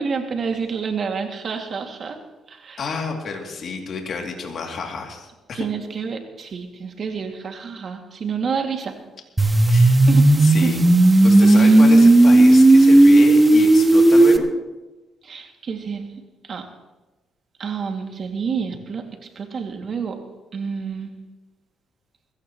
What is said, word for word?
Me da pena decirle naranja, jaja. Ah, pero sí, tuve que haber dicho más jajas. Tienes que ver, sí, tienes que decir jajaja, si no, no da risa. Sí, ¿usted sabe cuál es el país que se ríe y explota luego? Que se, ah, ah, se ríe y explo- explota luego. Mm,